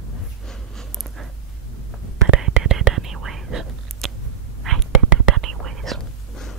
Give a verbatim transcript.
But I did it anyways. I did it anyways.